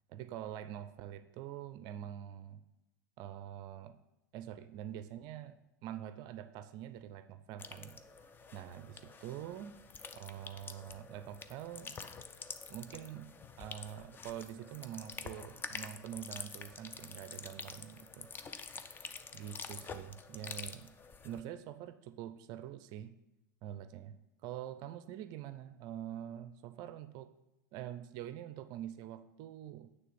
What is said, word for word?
Tapi kalau light novel itu memang, eee, eh sorry, dan biasanya manhwa itu adaptasinya dari light novel kan. Nah di situ, eee, light novel mungkin, eee, kalau di situ memang full memang penuh dengan tulisan sih, nggak ada gambarnya gitu. Gitu sih, ya menurut saya so far cukup seru sih, eee, bacanya. Kalau kamu sendiri gimana? Eee, so far untuk, eee, sejauh ini untuk mengisi waktu